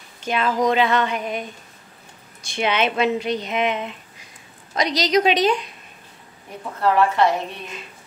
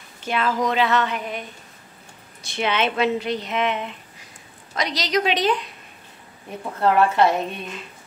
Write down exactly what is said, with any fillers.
क्या हो रहा है? चाय बन रही है। और ये क्यों खड़ी है? ये पकौड़ा खाएगी।